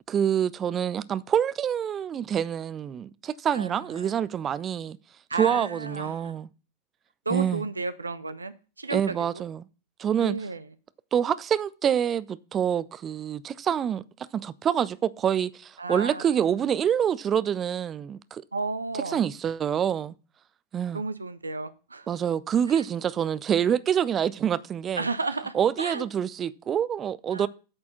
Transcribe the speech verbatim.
그 저는 약간 폴딩이 되는 책상이랑 의자를 좀 많이 아. 좋아하거든요. 너무 예. 좋은데요 그런 거는. 예 실용적이고. 맞아요. 저는 네. 또 학생 때부터 그 책상 약간 접혀 가지고 거의 원래 아. 크기 오분의 일로 줄어드는 그 책상이 어. 있어요. 예. 너무 좋은데요. 맞아요. 그게 진짜 저는 제일 획기적인 아이템 같은 게 어디에도 둘 수 있고 어 어 넓